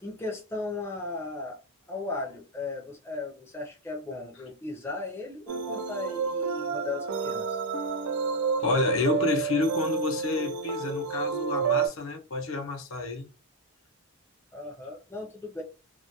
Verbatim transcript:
Em questão a ao alho, eh, voc eh, você acha que é bom eu pisar ele ou cortar ele em rodelas pequenas? Olha, eu prefiro quando você pisa, no caso, amassa, né, pode amassar ele. Aham. Não, tudo bem.